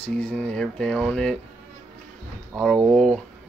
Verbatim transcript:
Seasoning, everything on it. Auto oil,